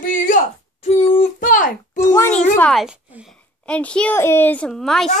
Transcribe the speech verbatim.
Two, five, twenty-five. And here is my